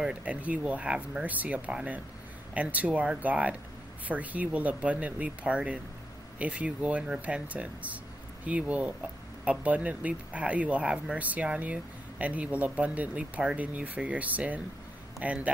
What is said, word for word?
Lord, and he will have mercy upon him, and to our God, for he will abundantly pardon. If you go in repentance, he will abundantly, he will have mercy on you, and he will abundantly pardon you for your sin. And that